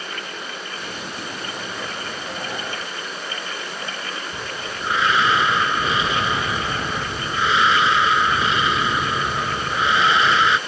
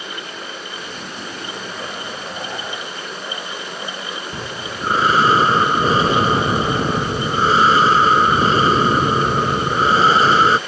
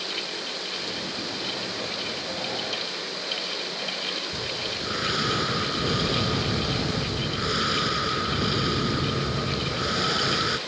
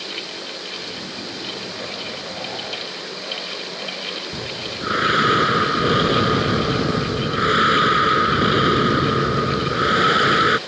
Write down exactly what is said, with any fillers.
(no speech)